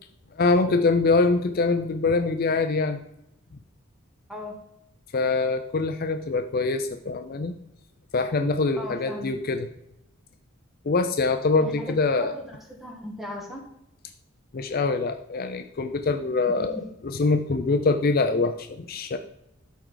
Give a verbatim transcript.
آه ممكن تعمل بي اي، ممكن تعمل بالبرامج دي عادي يعني. اه. فكل حاجة بتبقى كويسة، فاهماني؟ فاحنا بناخد اه الحاجات دي فاهمة. وكده وبس، يعني يعتبر دي الحاجات دي كده. برضه دراستها ممتعة صح؟ مش قوي لا، يعني الكمبيوتر، آه، رسوم الكمبيوتر دي لا وحشة، مش